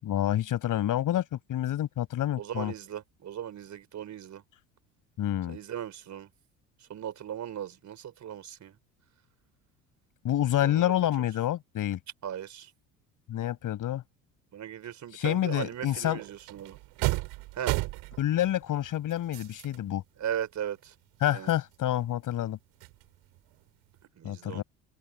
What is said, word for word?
Vay hiç hatırlamıyorum. Ben o kadar çok film izledim ki hatırlamıyorum O zaman sonu. izle. O zaman izle, git onu izle. Sen Hmm. izlememişsin onu. Sonunu hatırlaman lazım. Nasıl hatırlamazsın ya? Bu uzaylılar Sonunu olan mıydı kaçırıyorsun. o? Değil. Hayır. Ne yapıyordu? Buna gidiyorsun, bir Şey tane de miydi? anime film İnsan izliyorsun onu. He. ölülerle konuşabilen miydi? Bir şeydi bu. Evet evet. Heh Aynen. heh tamam hatırladım. İzle onu. Hatırladım.